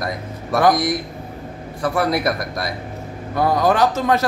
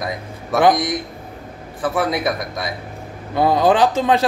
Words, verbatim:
बाकी सफ़र नहीं कर सकता है। और आप तो माशा